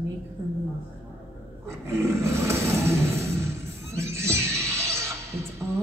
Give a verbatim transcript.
นี่คือ it's all